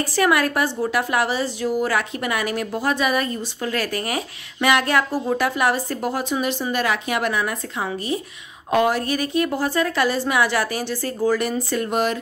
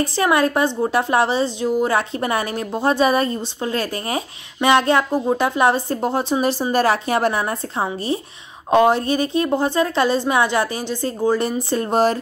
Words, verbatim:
Next है हमारे पास गोटा फ्लावर्स, जो राखी बनाने में बहुत ज़्यादा यूज़फुल रहते हैं। मैं आगे आपको गोटा फ्लावर्स से बहुत सुंदर सुंदर राखियाँ बनाना सिखाऊंगी। और ये देखिए बहुत सारे कलर्स में आ जाते हैं, जैसे गोल्डन, सिल्वर,